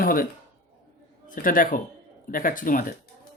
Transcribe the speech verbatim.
হবে সেটা দেখো, দেখাচ্ছি তোমাদের।